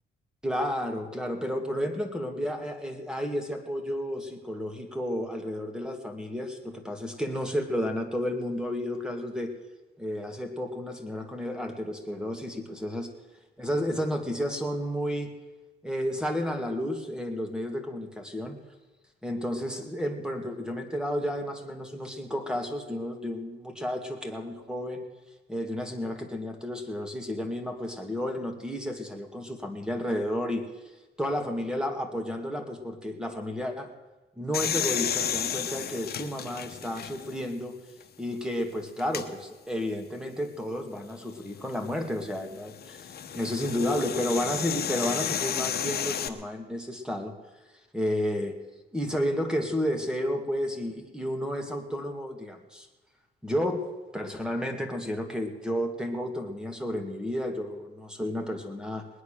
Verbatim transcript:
Claro, claro, pero por ejemplo en Colombia eh, eh, hay ese apoyo psicológico alrededor de las familias. Lo que pasa es que no se lo dan a todo el mundo. Ha habido casos de eh, hace poco una señora con arteriosclerosis y pues esas, esas, esas noticias son muy, eh, salen a la luz en los medios de comunicación. Entonces, eh, por ejemplo, yo me he enterado ya de más o menos unos cinco casos de, uno- de un muchacho que era muy joven, eh, de una señora que tenía arteriosclerosis y ella misma pues salió en noticias y salió con su familia alrededor y toda la familia la- apoyándola pues porque la familia no es egoísta, se dan cuenta de que su mamá está sufriendo y que pues claro, pues evidentemente todos van a sufrir con la muerte, o sea, eso es indudable, pero van a seguir, pero van a sufrir más viendo a su mamá en ese estado. Eh, y sabiendo que es su deseo, pues, y, y uno es autónomo, digamos. Yo personalmente considero que yo tengo autonomía sobre mi vida, yo no soy una persona